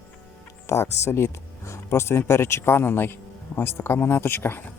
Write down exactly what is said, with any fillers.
Так, солід. Просто він перечекананий. Ось така монеточка.